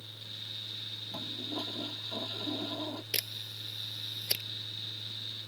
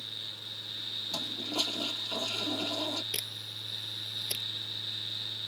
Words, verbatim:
(no speech)